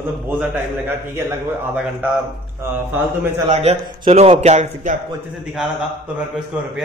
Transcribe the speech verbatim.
मतलब बहुत ज्यादा टाइम लगा, ठीक है, लगभग आधा घंटा फालतू में चला गया। चलो अब क्या कर सकते हैं, आपको अच्छे से दिखा रहा था तो मेरे को इसको रिपेयर